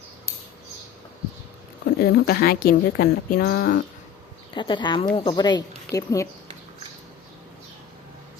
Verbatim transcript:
คนอื่นเขาก็หากินคือกันนะพี่น้องถ้าจะถามมู่ก็บ่ได้เก็บเห็ด